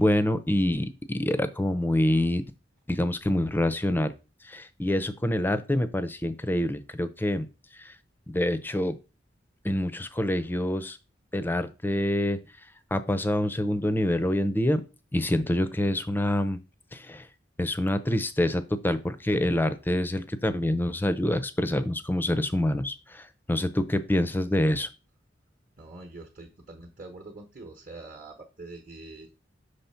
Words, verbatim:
bueno y, y era como muy, digamos que muy racional. Y eso con el arte me parecía increíble. Creo que, de hecho, en muchos colegios el arte ha pasado a un segundo nivel hoy en día y siento yo que es una, es una tristeza total porque el arte es el que también nos ayuda a expresarnos como seres humanos. No sé tú qué piensas de eso. No, yo estoy totalmente de acuerdo contigo. O sea, aparte de que